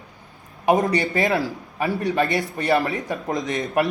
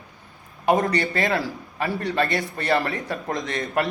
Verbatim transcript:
அவருடைய பேரன் அன்பில் மகேஷ் பொய்யாமொழி தற்பொழுது பள்ளி